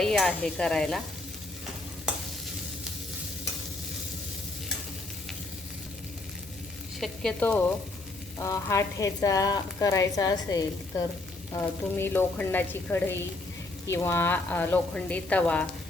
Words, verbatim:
आहे करायला. शक्यतो हा ठेचा करायचा असेल तर तुम्ही लोखंडाची कढई किंवा लोखंडी तवा